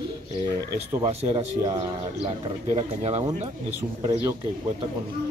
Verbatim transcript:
Eh, esto va a ser hacia la carretera Cañada Honda. Es un predio que cuenta con